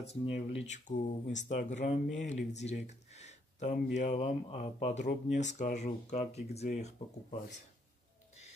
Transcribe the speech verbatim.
мне в личку в Инстаграме или в Директ. Там я вам подробнее скажу, как и где их покупать.